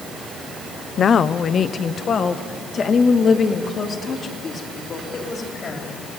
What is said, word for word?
Now, in eighteen twelve, to anyone living in close touch with these people, it was apparent